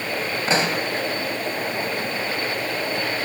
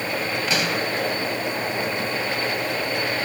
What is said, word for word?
(no speech)